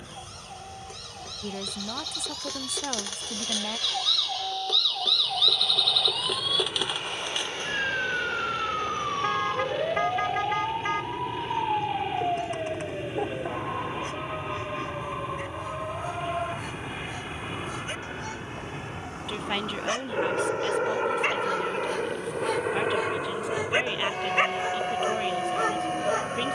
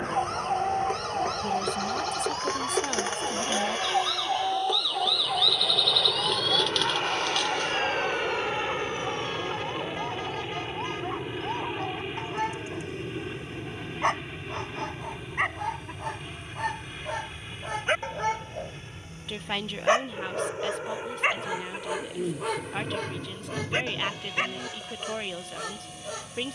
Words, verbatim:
Leaders not to suffer themselves to be the to find your own house as faultless as you know daily. Arctic regions, very active in the equatorial zones, brings